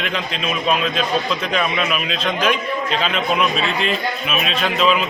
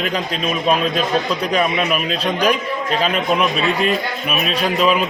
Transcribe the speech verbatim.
এখানে তৃণমূল কংগ্রেসের পক্ষ থেকে আমরা নমিনেশন দেই, এখানে কোনো বিরোধী নমিনেশন দেওয়ার মতো